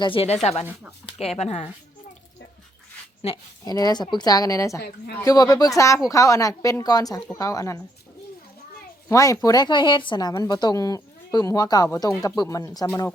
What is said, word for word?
จะเช็ดได้สับอันนี้แก้ปัญหาเนี่ยเห็นได้สับปรึกษากันได้สับคือบอกไปปรึกษาผู้เขาอันนั้นเป็นก้อนสับผู้เขาอันนั้นห้อยผู้ได้เคยเฮ็ดสนะมันบ่ตรงปึ่มหัวเก่าบ่ตรงกับปึ่มมันสมโน